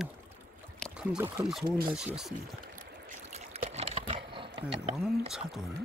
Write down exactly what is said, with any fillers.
분석하기 좋은 날씨였습니다. 네, 이거는 차돌.